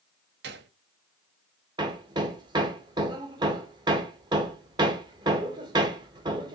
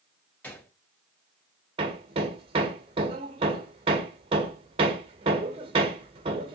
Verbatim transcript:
Kamu duduk. Lotus. Lotus.